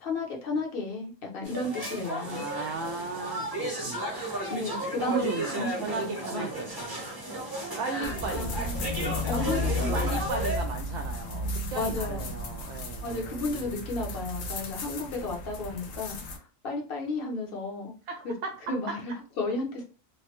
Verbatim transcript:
편하게 편하게 약간 이런 뜻이래요. 아, 네, 부담 좀 편하게 편하게 빨리빨리 어, 빨리빨리가 많잖아요. 맞아요. 네. 맞아요. 그분들도 느끼나 봐요. 저희가 한국에서 왔다고 하니까 빨리빨리 하면서 그, 그 말을 저희한테